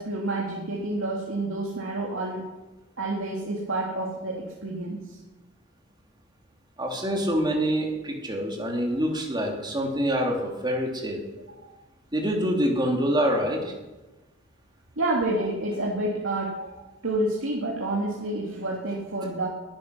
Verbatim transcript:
Much getting lost in those narrow al- alleyways is part of the experience. I've seen so many pictures and it looks like something out of a fairy tale. Did you do the gondola ride? Yeah, we did. It's a bit uh, touristy, but honestly, it's worth it for the